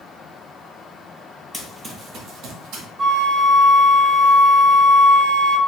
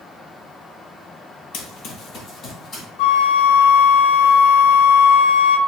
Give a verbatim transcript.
(no speech)